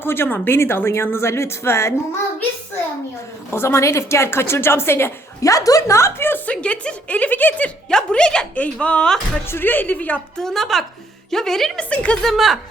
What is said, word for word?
Kocaman, beni de alın yanınıza lütfen. Olmaz, biz sığamıyoruz. O zaman Elif gel, kaçıracağım seni. Ya dur, ne yapıyorsun? Getir Elif'i, getir. Ya buraya gel. Eyvah, kaçırıyor Elif'i, yaptığına bak. Ya verir misin kızımı?